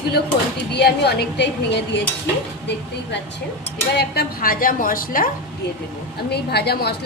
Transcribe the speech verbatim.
এগুলো খুন্তি দিয়ে আমি অনেকটাই ভেঙে দিয়েছি, দেখতেই পাচ্ছেন। এবার একটা ভাজা মশলা দিয়ে দেবো। আমি এই ভাজা মশলা